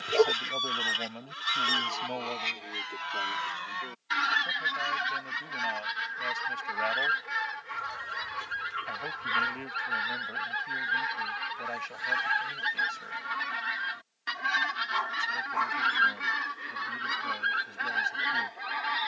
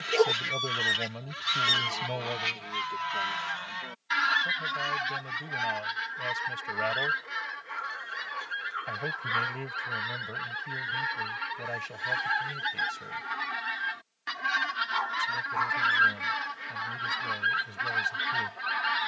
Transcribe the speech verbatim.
said the other little woman, who is no other. What have I been a doing now? Asked Mister Rattle. I hope you may live to remember and feel deeply what I shall have to communicate, sir. Selected over the room and made his way as well as he could.